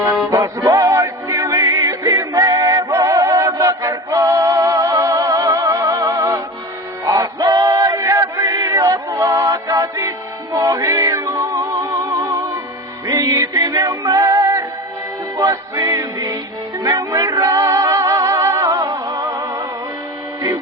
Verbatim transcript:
Дозволь схилити небо до Карпат, а зоряти оплакати могилу. Мені ти не вмер, бо сильний не вмирав.